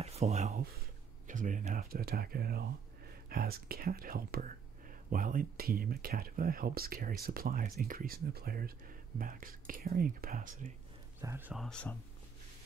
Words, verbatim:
at full health, because we didn't have to attack it at all, has Cat Helper. While in team, Kativa helps carry supplies, increasing the player's max carrying capacity. That is awesome.